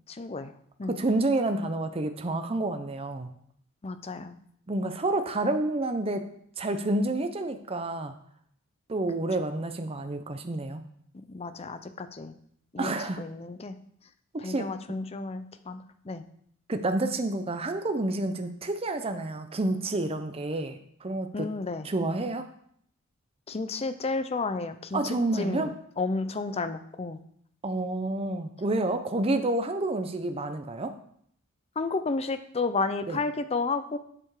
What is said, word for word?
친구예요. 그 음. 존중이라는 단어가 되게 정확한 것 같네요. 맞아요. 뭔가 서로 다른데 잘 존중해주니까 또 그쵸. 오래 만나신 거 아닐까 싶네요. 맞아요. 아직까지 이어지고 있는 게 배려와 존중을 기반으로. 네. 그 남자친구가 한국 음식은 좀 특이하잖아요. 김치 이런 게. 그런 것도 음, 네. 좋아해요? 김치 제일 좋아해요. 김치찜 아, 엄청 잘 먹고. 어, 왜요? 거기도 한국 음식이 많은가요? 한국 음식도 많이 네. 팔기도 하고